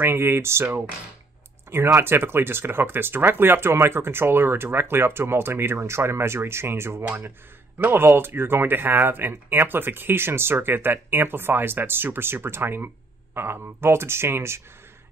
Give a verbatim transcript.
strain gauge, so you're not typically just going to hook this directly up to a microcontroller or directly up to a multimeter and try to measure a change of one millivolt. You're going to have an amplification circuit that amplifies that super, super tiny um, voltage change.